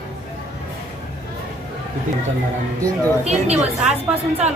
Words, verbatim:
तीन दिवस आजपासून चालू